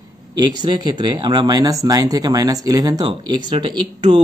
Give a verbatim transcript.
X ray ক্ষেত্রে আমরা minus nine থেকে মাইনাস ইলেভেন, তো এক্স রেটা একটু